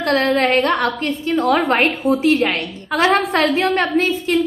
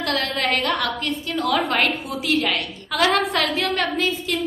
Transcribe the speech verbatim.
Colour रहेगा आपकी skin और व्हाइट होती जाएगी। अगर हम सर्दियों में अपनी स्किन